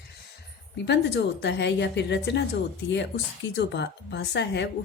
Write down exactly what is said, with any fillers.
निबंध जो होता है या फिर रचना जो होती है उसकी जो भाषा है वो